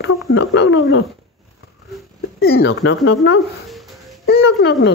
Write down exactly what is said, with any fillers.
Knock, knock, knock, knock, knock. Knock, knock, knock, knock. Knock, knock, knock.